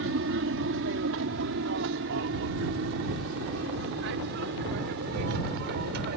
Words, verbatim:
(no speech)